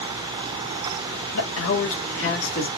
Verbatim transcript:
The hours passed as